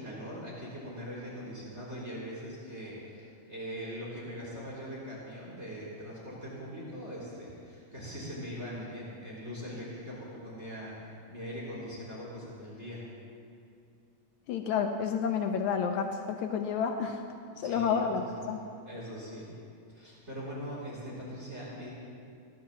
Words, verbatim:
calor, aquí hay que poner aire acondicionado y hay veces que eh, lo que me gastaba yo de camión, de transporte público, este, casi se me iba en, en luz eléctrica porque ponía mi aire acondicionado pues en el día. Sí, claro, eso también es verdad, los gastos que conlleva se los ahorran las cosas. Eso sí. Pero bueno, este, Patricia, eh,